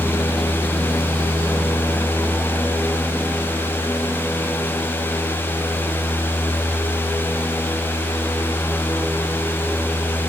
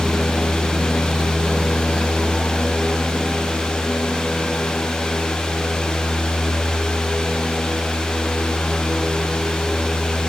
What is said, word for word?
(no speech)